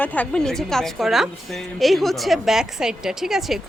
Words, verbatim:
থাকবে, নিচে কাজ করা। এই হচ্ছে ব্যাক সাইডটা, ঠিক আছে,